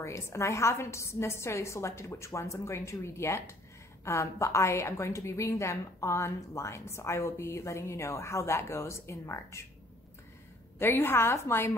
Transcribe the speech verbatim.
And I haven't necessarily selected which ones I'm going to read yet, um, but I am going to be reading them online. So I will be letting you know how that goes in March. There you have my